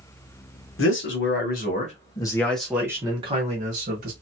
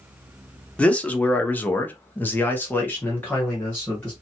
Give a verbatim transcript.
This is where I resort, is the isolation and kindliness of the